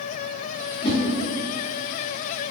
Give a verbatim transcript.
(no speech)